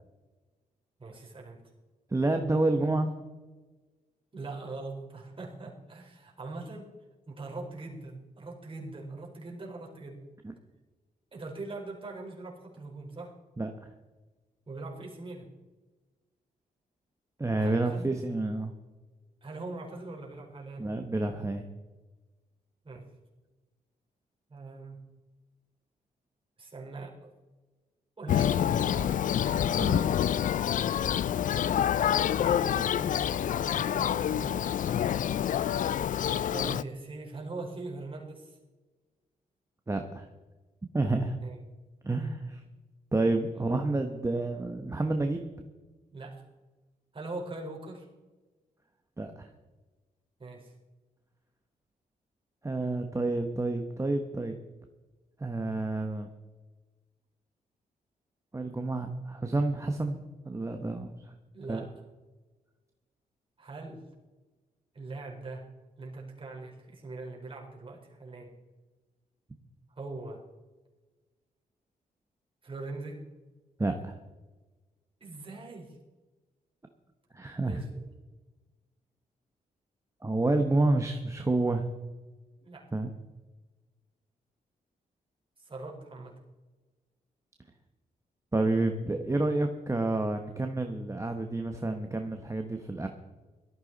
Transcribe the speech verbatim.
ماشي اسأل انت. اللاعب ده وائل جمعة. لا غلط. عامة انت قربت جدا قربت جدا قربت جدا قربت جدا. انت قلت لي اللاعب ده بتاع جامس بيلعب في خط الهجوم صح؟ لا. وبيلعب في اي سي ميلان. آه هل بيلعب في هل سي آه. هل هو معتزل ولا بيلعب حاليا؟ لا بيلعب حاليا. ماشي. آه، استنى. قول لي قول لي يا سيف، هل هو ثيو هرنانديز؟ لا. مم. طيب هو أحمد آه، محمد نجيب. لا. هل هو كايل ووكر؟ لا. ماشي. آه طيب طيب طيب طيب آه وائل جمعة حسام حسن. لا ده مش لا. لا. هل اللاعب ده اللي انت بتتكلم عليه في اي سي ميلان اللي بيلعب دلوقتي حاليا هو فلورنزي؟ لا. ازاي؟ ماشي. هو وائل جمعة مش مش هو. لا ف- سربت عامة. طيب ايه رأيك آه، نكمل القعدة دي مثلا، نكمل الحاجات دي في القعدة